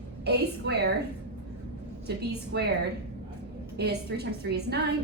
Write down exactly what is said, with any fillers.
A squared to B squared is three times three is nine.